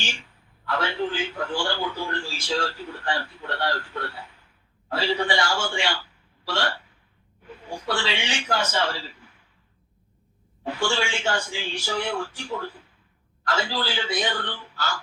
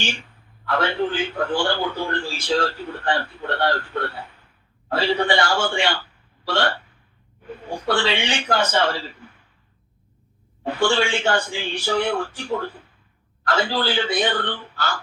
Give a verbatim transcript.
ഈ അവന്റെ ഉള്ളിൽ പ്രചോദനം കൊടുത്തുകൊണ്ടിരുന്നു ഈശോയെ ഒറ്റ കൊടുക്കാൻ ഒറ്റ കൊടുക്കാൻ ഒറ്റ കൊടുക്കാൻ. അവന് കിട്ടുന്ന ലാഭം എത്രയാ? മുപ്പത് മുപ്പത് വെള്ളിക്കാശ് അവന് കിട്ടും. മുപ്പത് വെള്ളിക്കാശിന് ഈശോയെ ഒറ്റ കൊടുക്കും. അവന്റെ ഉള്ളിൽ വേറൊരു ആ